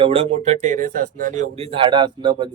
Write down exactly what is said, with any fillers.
एवढं मोठं टेरेस असणं आणि एवढी झाडं असणं म्हणजे